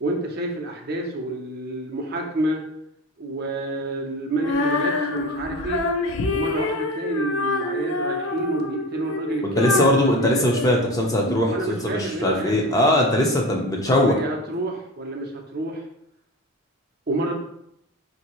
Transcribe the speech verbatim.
وانت شايف الاحداث والمحاكمه والمانيبيولات ومش عارف ايه، ومره واحده تلاقي العيال رايحين وبيقتلوا الراجل وانت لسه الكبير. برضه انت لسه مش فاهم، طب مسلسل هتروح ولا مسلسل مش مش عارف ايه، مستني اه انت لسه انت طب بتشوق. هي هتروح ولا مش هتروح، ومره